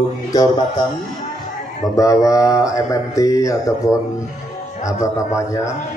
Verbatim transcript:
kehormatan membawa M M T ataupun apa namanya